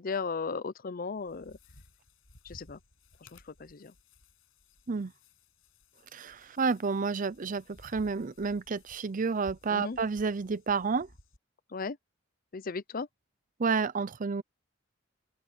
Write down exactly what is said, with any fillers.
Dire, heu, autrement, heu, je sais pas. Franchement, je pourrais pas te dire. Mmh. Ouais, bon, moi, j'ai à j'ai à peu près le même même cas de figure, heu, Mmh pas mh. pas vis-à-vis des parents. Ouais, vis-à-vis de toi? Ouais, entre nous.